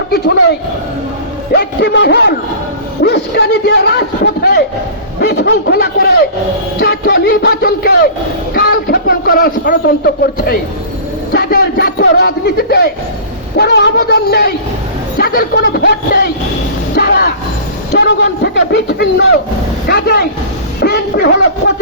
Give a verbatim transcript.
কিছু নেই। একটি মহল উস্কানি দিয়ে রাজপথে বিশৃঙ্খলা করে জাতীয় নির্বাচনকে কালক্ষেপণ করার ষড়যন্ত্র করছে। যাদের জাতীয় রাজনীতিতে কোনো অবদান নেই, যাদের কোনো ভোট নেই, যারা জনগণ থেকে বিচ্ছিন্ন, কাজেই বিএনপি হল